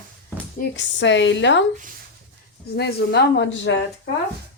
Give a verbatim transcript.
ікс ель. Знизу на манжетках.